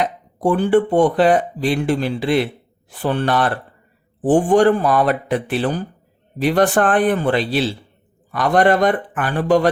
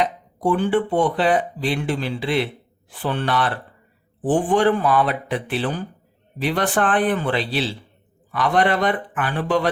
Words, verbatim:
கொண்டு போக வேண்டுமென்று சொன்னார். ஒவ்வொரு மாவட்டத்திலும் விவசாய முறையில் அவரவர் அனுபவ